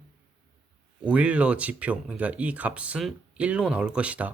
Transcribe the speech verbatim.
오일러 지표, 그러니까 이 값은 일로 나올 것이다.